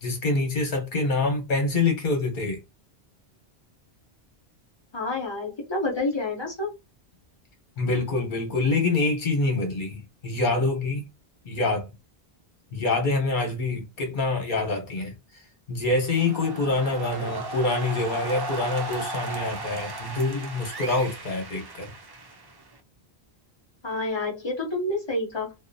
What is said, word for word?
जिसके नीचे सबके नाम पेन से लिखे होते थे। हाँ यार, कितना बदल गया है ना सब। बिल्कुल बिल्कुल, लेकिन एक चीज नहीं बदली। यादों की याद। यादें हमें आज भी कितना याद आती हैं। जैसे ही कोई पुराना गाना, पुरानी जगह या पुराना दोस्त सामने आता है, दिल मुस्कुरा उठता है देखकर। हाँ यार, ये तो तुमने सही कहा।